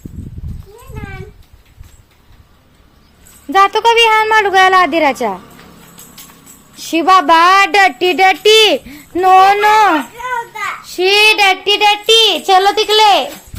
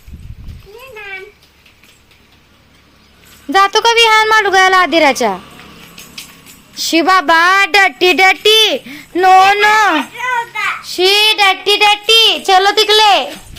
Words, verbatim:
जातो का विहान माडुगायला आदिराच्या? शी बाबा डटी डटी, नो नो शी डटी डटी, चलो तिकले.